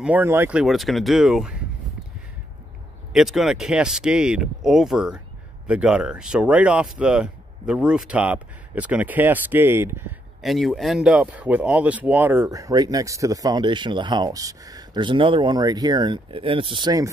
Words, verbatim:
More than likely what it's going to do, it's going to cascade over the gutter. So right off the, the rooftop, it's going to cascade, and you end up with all this water right next to the foundation of the house. There's another one right here, and, and it's the same